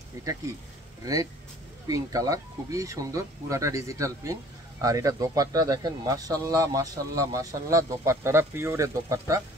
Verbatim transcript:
এটা কি red pink colour, খুবই সুন্দর, পুরাটা ডিজিটাল পিঙ্ক। আর এটা দোপাট্টা দেখেন, মাশাআল্লাহ মাশাআল্লাহ মাশাআল্লাহ, দোপাট্টাটা পিওরের দোপাট্টা,